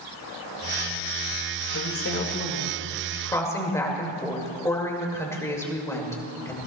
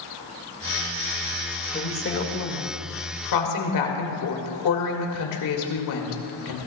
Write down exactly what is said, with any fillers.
So we sailed alone, crossing back and forth, quartering the country as we went, and